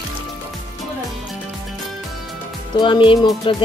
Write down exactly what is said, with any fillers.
তো আমি এই মগটা